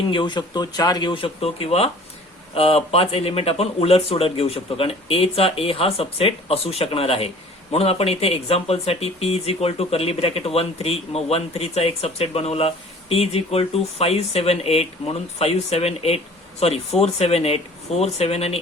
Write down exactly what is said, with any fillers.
तीन घेऊ शकतो, चार घेऊ शकतो किंवा पाच एलिमेंट आपण उलट सुलट घेऊ शकतो, कारण ए चा ए हा सबसेट असू शकणार आहे. म्हणून आपण इथे एक्झाम्पलसाठी P is equal to curly bracket one three, मग वन थ्रीचा एक सबसेट बनवला. T is equal to five seven eight, म्हणून five seven eight sorry four seven eight, four seven आणि